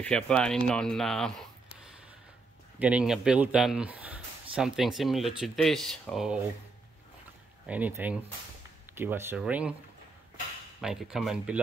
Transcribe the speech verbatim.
If you're planning on uh, getting a build on something similar to this or anything, give us a ring, make a comment below.